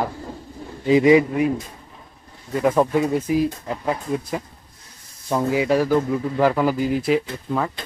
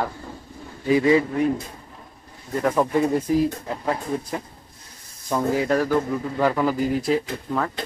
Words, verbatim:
আর এই red ring যেটা সব থেকে বেশি অ্যাট্রাক্ট করছে, সঙ্গে এটাতে তো ব্লুটুথ ভার্সনও দিয়ে দিচ্ছে স্মার্ট।